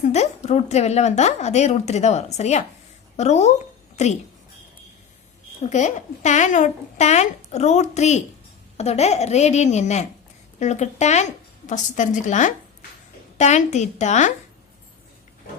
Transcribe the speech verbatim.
இந்த root three வெளில வந்தால் அதே ரூட் த்ரீ தான் வரும். சரியா? Root three. Okay, tan tan root three அதோட ரேடியன் என்ன? உங்களுக்கு டேன் ஃபஸ்ட்டு தெரிஞ்சுக்கலாம். Tan theta